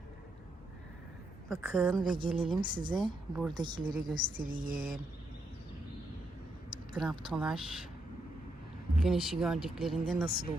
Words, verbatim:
Bakın ve gelelim size buradakileri göstereyim. Graptolar güneşi gördüklerinde nasıl oluyor?